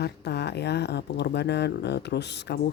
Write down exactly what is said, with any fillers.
harta ya, uh, pengorbanan, uh, terus kamu